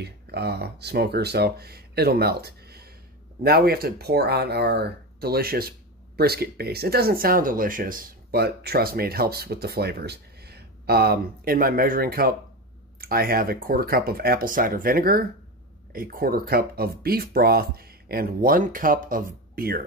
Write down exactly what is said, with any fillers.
uh, smoker, so it'll melt. Now we have to pour on our delicious brisket base. It doesn't sound delicious, but trust me, it helps with the flavors. Um, in my measuring cup, I have a quarter cup of apple cider vinegar, a quarter cup of beef broth, and one cup of beer.